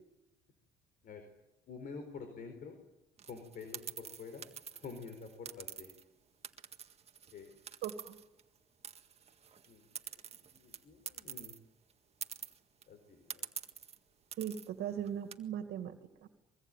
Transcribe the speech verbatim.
A ver, húmedo por dentro, con pelos por fuera, comienza por la T. ¿Qué? Coco. Listo, te voy a hacer una matemática.